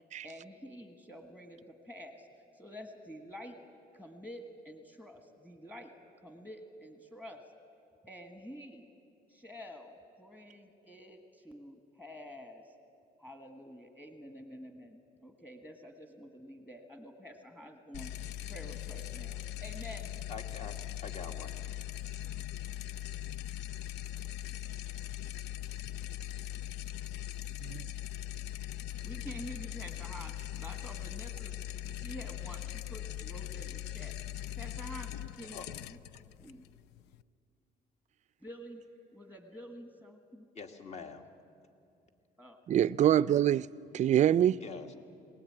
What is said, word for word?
and he shall bring it to pass. So that's delight, commit, and trust. Delight, commit, and trust. And he shall bring it to pass. Hallelujah. Amen, amen, amen. Okay, that's, I just want to leave that. I know Pastor Hans going prayer request now. Amen. I, I, I got one. We can't hear you, Pastor Hans. I thought Vanessa, she had one. She put wrote it in the chat. Pastor Hans, we can't hear you. Billy, was that Billy something? Yes, ma'am. Oh. Yeah, go ahead, Billy. Can you hear me? Yes.